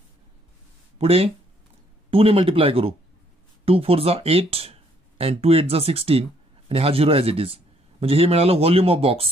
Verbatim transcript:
पुढे टू ने मल्टिप्लाय करू. टू फोर जा एट अँड टू एट जा सिक्स्टीन आणि हा झिरो ॲज इट इज. म्हणजे हे मिळालं व्हॉल्यूम ऑफ बॉक्स.